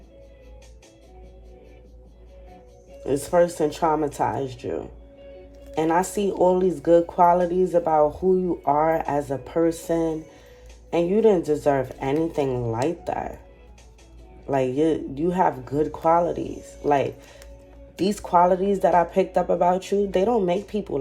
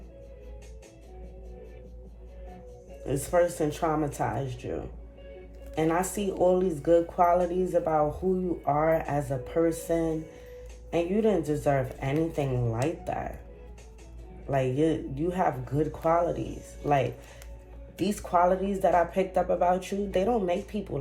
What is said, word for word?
This person traumatized you. And I see all these good qualities about who you are as a person. And you didn't deserve anything like that. Like, you, you have good qualities. Like, these qualities that I picked up about you, they don't make people